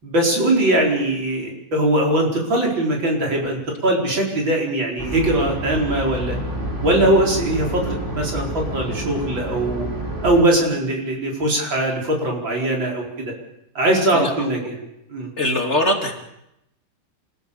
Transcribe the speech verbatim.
بس قُل لي يعني هو هو انتقالك للمكان ده هيبقى انتقال بشكل دائم يعني هجرة تامة والّا والّا هو بس هي فترة مثلًا فترة لشغل أو أو مثلًا ل ل لفُسحة لفترة معيّنة أو كده؟ عايز لأ، أعرف منّك يعني. إمم. الغرض